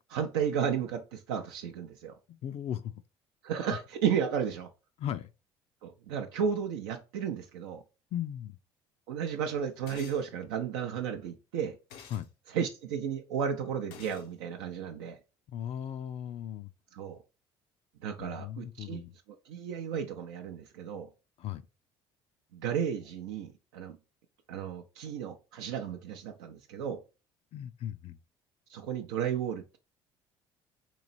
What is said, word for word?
反対側に向かってスタートしていくんですよ。おお。意味わかるでしょ？はい。そう、だから共同でやってるんですけど、うん。同じ場所で隣同士からだんだん離れていって、はい。最終的に終わるところで出会うみたいな感じなんで、ああ、そう。だから、なるほど。うち、その ディーアイワイ とかもやるんですけど、はい。ガレージに、あのあの、木の柱がむき出しだったんですけど、うんうんうん。そこにドライウォールって